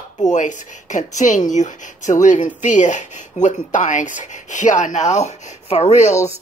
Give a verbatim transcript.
Boys continue to live in fear with things, you know, for reals.